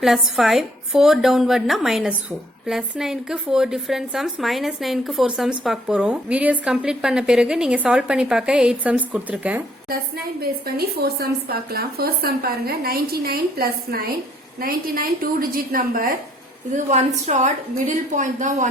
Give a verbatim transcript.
plus five, four downward na minus four. plus nine க்கு four different sums, minus nine க்கு four sums பார்க்க போறோம். Videos complete பண்ண பிறகு நீங்க சால்வ் பண்ணி பார்க்க eight sums கொடுத்திருக்கேன். plus nine பேஸ் பண்ணி four sums பார்க்கலாம். first sum பாருங்க, ninety-nine plus nine. ninety-nine two digit number. இது one short, middle point தான்